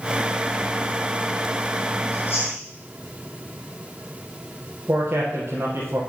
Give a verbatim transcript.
Work ethic cannot be for